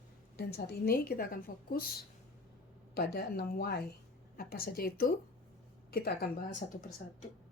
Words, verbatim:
Dan saat ini kita akan fokus pada enam why. Apa saja itu? Kita akan bahas satu persatu.